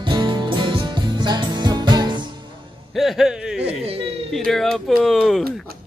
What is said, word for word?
Hey, hey. Peter Apo.